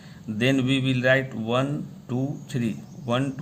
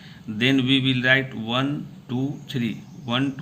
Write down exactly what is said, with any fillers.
Then we will write one, two, three. one,